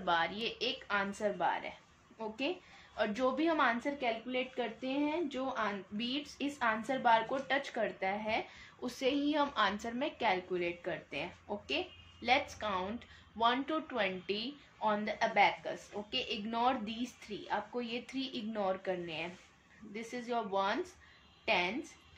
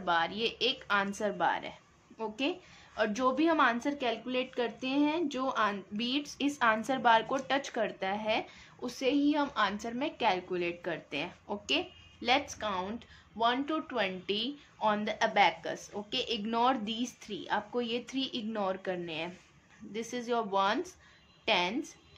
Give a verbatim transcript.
बार, ये एक आंसर बार है। ओके, और जो भी हम आंसर कैलकुलेट करते हैं, जो बीट्स इस आंसर बार को टच करता है उसे ही हम आंसर में कैलकुलेट करते हैं। Okay, let's count one two twenty on the abacus. Okay, ignore these three, आपको ये थ्री इग्नोर करने हैं। This is your once, tense